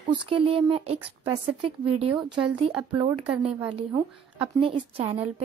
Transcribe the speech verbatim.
उसके लिए मैं एक स्पेसिफिक वीडियो जल्दी अपलोड करने वाली हूँ अपने इस चैनल पे।